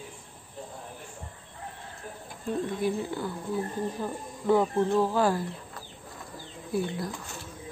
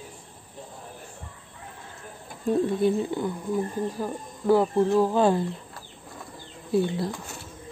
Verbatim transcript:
Begini, oh, mungkin dua puluh kan. Gila.